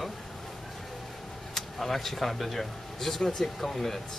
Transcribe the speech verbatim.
I'm actually kind of busy right now. It's just gonna take a couple minutes.